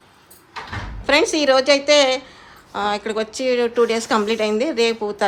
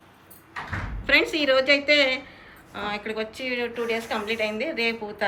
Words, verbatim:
Friends ఈరోజైతే ఇక్కడికి వచ్చి టూ డేస్ కంప్లీట్ అయింది. రేపు